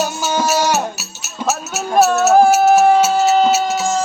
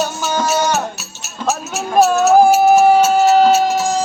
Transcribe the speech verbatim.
అల్లుల్లో